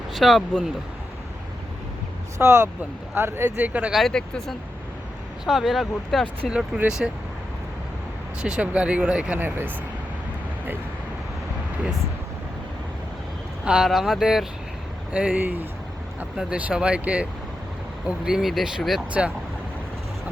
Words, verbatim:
সব বন্ধ, সব বন্ধ। আর এই যে কটা গাড়ি দেখতেছেন সব এরা ঘুরতে আসছিল ট্যুরিস্টে, সেসব গাড়িগুলো এখানে রয়েছে এই, ঠিক আছে। আর আমাদের এই আপনাদের সবাইকে অগ্রিম ঈদের শুভেচ্ছা।